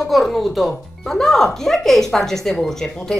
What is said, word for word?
cornuto. Ma no, chi è che sparge ste voci? Pute